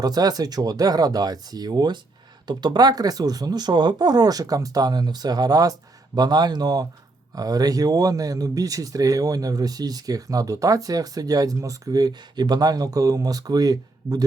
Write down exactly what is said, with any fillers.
процеси чого? Деградації. Ось. Тобто брак ресурсу, ну що, по грошикам стане, ну все гаразд, банально регіони, ну більшість регіонів російських на дотаціях сидять з Москви, і банально, коли у Москви буде